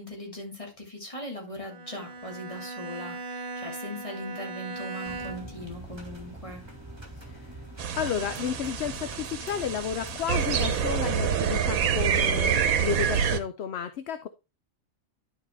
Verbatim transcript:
L'intelligenza artificiale lavora già quasi da sola, cioè senza l'intervento umano continuo comunque. Allora, l'intelligenza artificiale lavora quasi da sola in attività come l'educazione automatica, co-